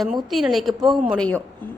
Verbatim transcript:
முக்தி நிலைக்கு போக முடியும்.